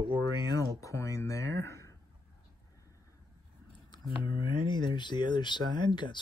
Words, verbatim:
Oriental coin there. Alrighty, there's the other side. Got